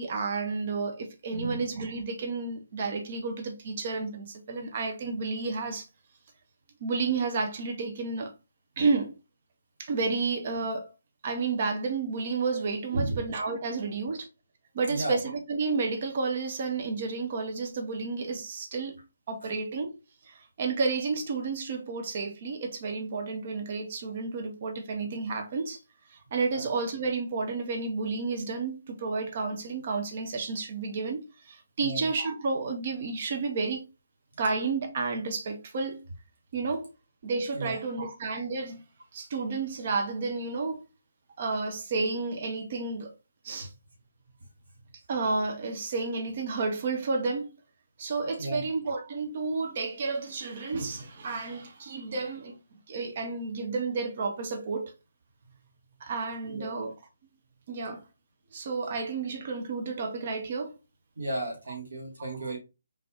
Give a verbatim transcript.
and uh, if anyone is bullied, they can directly go to the teacher and principal. And I think bully has bullying has actually taken very uh, I mean, back then bullying was way too much, but now it has reduced. But in Yeah. specifically in medical colleges and engineering colleges, the bullying is still operating. Encouraging students to report safely, it's very important to encourage students to report if anything happens. And it is also very important, if any bullying is done, to provide counseling. Counseling sessions should be given. Teachers should pro- give should be very kind and respectful. You know, they should try Yeah. to understand their students rather than, you know, uh, saying anything uh, is saying anything hurtful for them. So it's Yeah. very important to take care of the childrens and keep them uh, and give them their proper support. And uh, yeah, so I think we should conclude the topic right here. Yeah, thank you. Thank you very